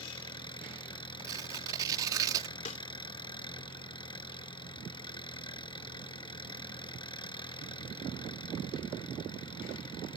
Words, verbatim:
(no speech)